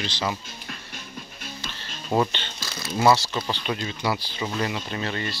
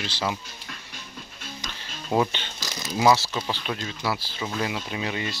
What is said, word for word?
сам. Вот маска по сто девятнадцать рублей, например, есть.